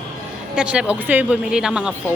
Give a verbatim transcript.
Touch Life. O gusto yung bumili ng mga phone.